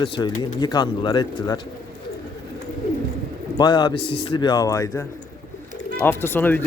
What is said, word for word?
söyleyeyim. Yıkandılar, ettiler. Bayağı bir sisli bir havaydı. Hafta sonu video